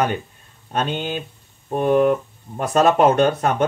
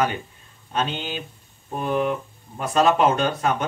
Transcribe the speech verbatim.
चालेल. आणि मसाला पावडर सांबार